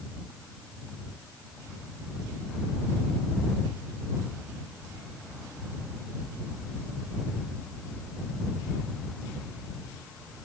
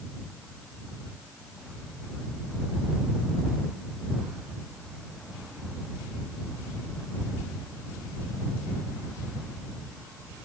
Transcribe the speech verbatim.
(no speech)